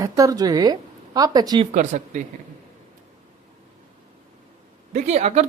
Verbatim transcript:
बेहतर जो है आप अचीव कर सकते हैं। देखिए, अगर